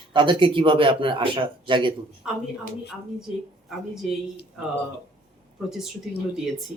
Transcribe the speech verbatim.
তাদেরকে কিভাবে আপনার আশা জাগিয়ে তুলবেন? আমি আমি আমি যে আমি যেই প্রতিশ্রুতিগুলো দিয়েছি